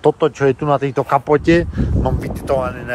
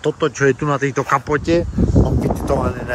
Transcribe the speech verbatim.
Toto, čo je tu na tejto kapote, mám vytetované